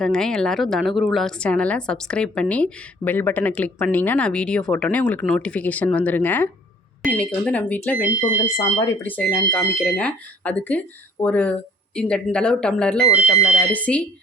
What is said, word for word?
எல்லாரும் தனுகுரு விலாக்ஸ் சேனலை சப்ஸ்கிரைப் பண்ணி பெல் பட்டனை கிளிக் பண்ணிங்கன்னா நான் வீடியோ போட்டோன்னே உங்களுக்கு நோட்டிஃபிகேஷன் வந்துருங்க. இன்றைக்கி வந்து நம்ம வீட்டில் வெண்பொங்கல் சாம்பார் எப்படி செய்யலான்னு காமிக்கிறேங்க. அதுக்கு ஒரு இந்த இந்த அளவு டம்ளரில் ஒரு டம்ளர் அரிசி,